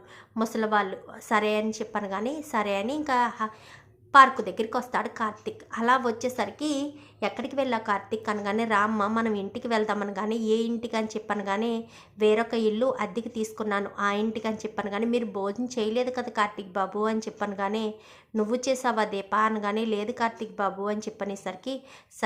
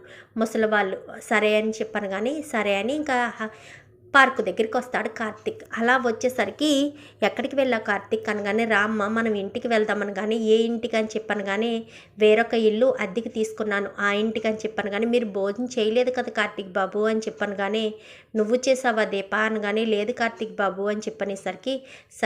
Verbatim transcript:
ముసలి వాళ్ళు సరే అని చెప్పాను కానీ సరే అని ఇంకా పార్కు దగ్గరికి వస్తాడు కార్తీక్. అలా వచ్చేసరికి ఎక్కడికి వెళ్ళావు కార్తీక్ అనగానే రామ్మ మనం ఇంటికి వెళ్దామని కానీ ఏ ఇంటికి అని చెప్పాను కానీ వేరొక ఇల్లు అద్దెకి తీసుకున్నాను ఆ ఇంటికి అని చెప్పాను కానీ మీరు భోజనం చేయలేదు కదా కార్తీక్ బాబు అని చెప్పాను కానీ నువ్వు చేసావా దీప అనగానే లేదు కార్తీక్ బాబు అని చెప్పనేసరికి